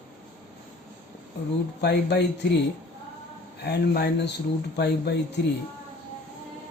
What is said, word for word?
root pi by three and minus root pi by three